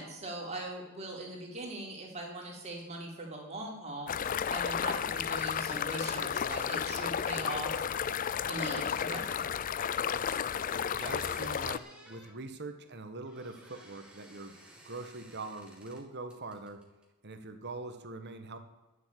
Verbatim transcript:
So I will, in the beginning, if I want to save money for the long haul, I would have to be doing some research that it should pay off immediately. With research and a little bit of footwork, that your grocery dollar will go farther, and if your goal is to remain healthy,